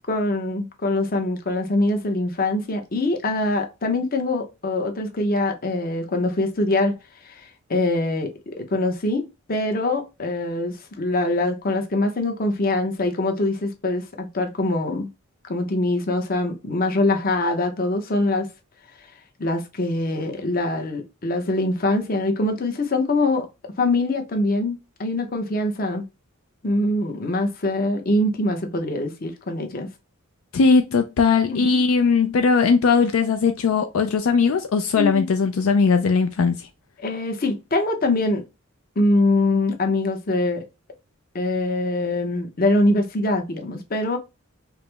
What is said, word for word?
con, con los, am- con las amigas de la infancia y ah, también tengo o- otras que ya eh, cuando fui a estudiar eh, conocí, pero eh, s- la- la- con las que más tengo confianza y como tú dices, puedes actuar como, como ti misma, o sea, más relajada, todo son las, las que, la- las de la infancia, ¿no? Y como tú dices, son como familia también, hay una confianza mm, más eh, íntima, se podría decir, con ellas. Sí, total. Ujú. Y, mm, pero ¿en tu adultez has hecho otros amigos o solamente son tus amigas de la infancia? Eh, sí, tengo también mm, amigos de, em, de la universidad, digamos, pero